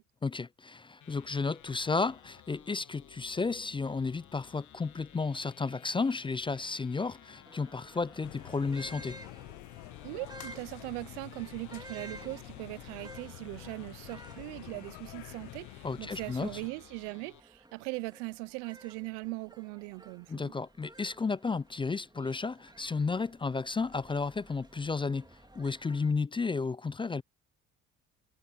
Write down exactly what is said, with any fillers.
OK. Donc je note tout ça et est-ce que tu sais si on évite parfois complètement certains vaccins chez les chats seniors qui ont parfois peut-être des problèmes de santé? Oui, tu as certains vaccins comme celui contre la leucose qui peuvent être arrêtés si le chat ne sort plus et qu'il a des soucis de santé. Donc OK, c'est à je note. surveiller si jamais. Après, les vaccins essentiels restent généralement recommandés, encore une fois. D'accord. Mais est-ce qu'on n'a pas un petit risque pour le chat si on arrête un vaccin après l'avoir fait pendant plusieurs années? Ou est-ce que l'immunité, est, au contraire,